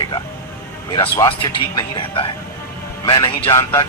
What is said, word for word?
मेरा स्वास्थ्य ठीक नहीं रहता है। मैं नहीं जानता